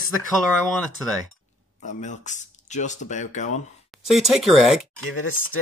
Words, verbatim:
This is the colour I wanted today. That milk's just about going. So you take your egg, give it a stick.